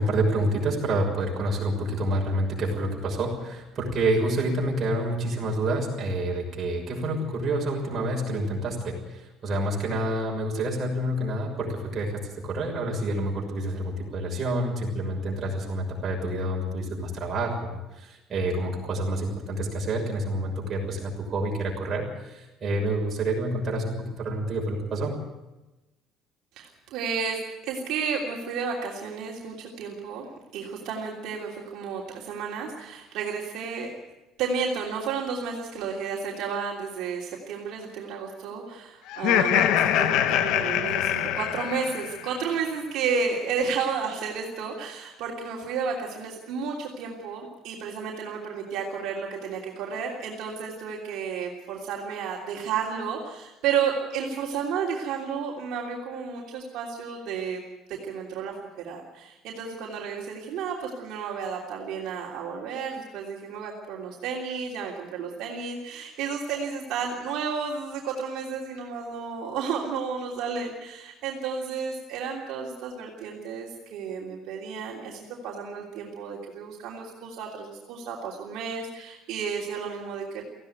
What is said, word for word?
un par de preguntitas para poder conocer un poquito más realmente qué fue lo que pasó, porque justo ahorita me quedaron muchísimas dudas eh, de que, qué fue lo que ocurrió esa última vez que lo intentaste. O sea, más que nada, me gustaría saber primero que nada por qué fue que dejaste de correr. Ahora sí, a lo mejor tuviste algún tipo de lesión, simplemente entraste a una etapa de tu vida donde tuviste más trabajo, eh, como que cosas más importantes que hacer, que en ese momento que pues era tu hobby, que era correr. Eh, me gustaría que me contaras un poquito realmente qué fue lo que pasó. Pues es que me fui de vacaciones mucho tiempo y justamente me fui como tres semanas. Regresé, te miento, no fueron dos meses que lo dejé de hacer, ya van desde septiembre, septiembre, agosto, ah, cuatro meses, cuatro meses que he dejado de hacer esto porque me fui de vacaciones mucho tiempo y precisamente no me permitía correr lo que tenía que correr, entonces tuve que forzarme a dejarlo, pero el forzarme a dejarlo me abrió como mucho espacio de, de que me entró la flojera. Entonces cuando regresé dije, no, pues primero me voy a adaptar bien a, a volver, después dije, me voy a comprar unos tenis, ya me compré los tenis, y esos tenis están nuevos desde cuatro meses y nomás no, no, no salen. Entonces eran todas estas vertientes que me pedían y así fue pasando el tiempo de que fui buscando excusa tras excusa, pasó un mes y decía lo mismo de que